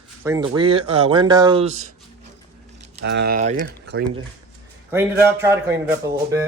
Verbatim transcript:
Cleaned the we uh, windows. Uh, yeah, cleaned it. Cleaned it up. Tried to clean it up a little bit.